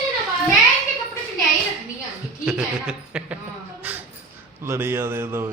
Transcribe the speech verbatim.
ਮੈਂ ਤੇ ਕੱਪੜੇ ਚ ਲੈ ਹੀ ਰੱਖਣੀ ਆ ਠੀਕ ਹੈ ਨਾ ਹਾਂ ਲੜੀ ਜਾਂਦੇ ਦੋ